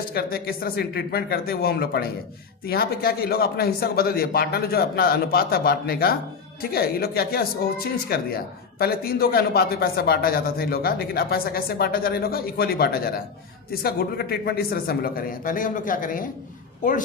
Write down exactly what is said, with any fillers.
करते हैं, किस तरह से ट्रीटमेंट करते हैं, वो हम लोग पढ़ेंगे। तो यहाँ पे क्या कि लोग अपना हिस्सा को बदल दिए, पार्टनर जो अपना अनुपात था बांटने का, ठीक है, ये लोग क्या किया, वो चेंज कर दिया। पहले तीन दो के अनुपात में पैसा बांटा जाता था इन लोग का, लेकिन अब पैसा कैसे बांटा जा रहा है, इन लोग का इक्वली बांटा जा रहा है। तो इसका गुडविल का ट्रीटमेंट इस तरह से हम लोग करेंगे। पहले हम लोग क्या करेंगे, ओल्ड